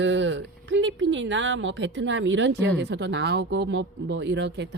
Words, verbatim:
그 필리핀이나 뭐 베트남 이런 지역에서도 음. 나오고 뭐, 뭐 이렇게